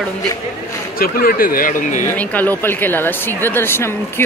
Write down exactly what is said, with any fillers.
చెప్పులు పెట్టేది ఆడుంది. ఇంకా లోపలికి వెళ్ళాలా శీఘ్ర దర్శనం.